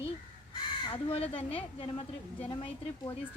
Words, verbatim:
അതുപോലെ തന്നെ ജനമൈത്രി ജനമൈത്രി പോലീസ്